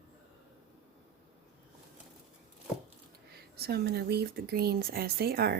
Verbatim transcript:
So I'm going to leave the greens as they are.